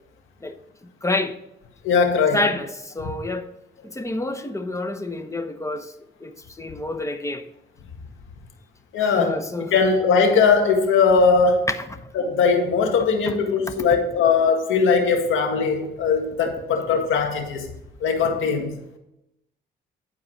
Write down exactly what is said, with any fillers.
like crying, Yeah, crying. sadness. So yeah, it's an emotion to be honest in India because it's seen more than a game. Yeah, Yeah, you so can like uh, if uh, the most of the Indian people like uh, feel like a family uh, that particular franchises like on teams.